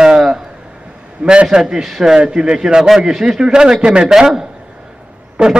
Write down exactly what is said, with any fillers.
μέσα της τηλεχειραγώγησής τους, αλλά και μετά,